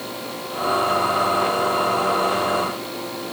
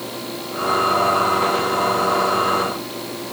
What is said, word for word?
(no speech)